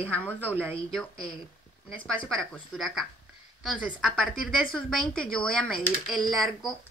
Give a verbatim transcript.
dejamos dobladillo, eh, un espacio para costura acá. Entonces, a partir de esos veinte yo voy a medir el largo